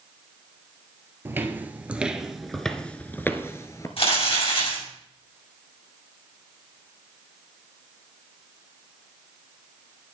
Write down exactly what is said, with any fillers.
(no speech)